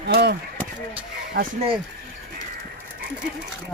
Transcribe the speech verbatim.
Oh, Ashley.